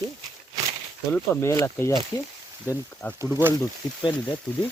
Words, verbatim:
ಸ್ವಲ್ಪ ಮೇಲಕ್ಕೆ ಹಾಕಿ ದೆನ್ ಆ ಕುಡ್ಗೊಳ್ದು ಟಿಪ್ಪೇನಿದೆ ತುದಿ